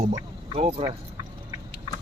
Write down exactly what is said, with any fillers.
Добре.